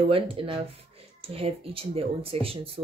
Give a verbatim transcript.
They weren't enough to have each in their own section, so